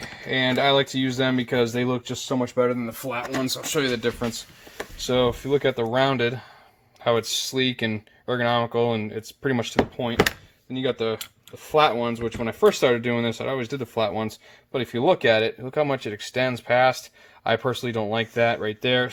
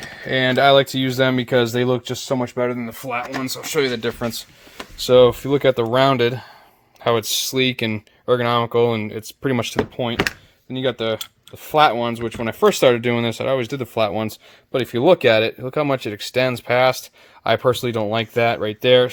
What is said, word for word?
and I like to use them because they look just so much better than the flat ones. I'll show you the difference. So if you look at the rounded, how it's sleek and ergonomical, and it's pretty much to the point. Then you got the, the flat ones, which when I first started doing this, I always did the flat ones. But if you look at it, look how much it extends past. I personally don't like that right there.